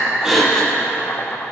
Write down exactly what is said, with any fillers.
(no speech)